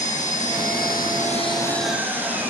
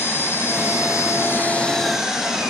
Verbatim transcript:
(no speech)